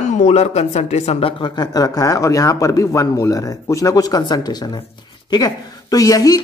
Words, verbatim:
Molar concentration रख रखा, रखा है और यहां पर भी वन मोलर है, कुछ ना कुछ कंसंट्रेशन है, ठीक है। तो यही